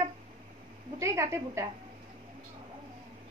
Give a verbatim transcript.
গোটেই গাতে বুটা